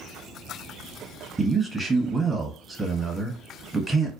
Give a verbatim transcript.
"He used to shoot well," said another, "but can't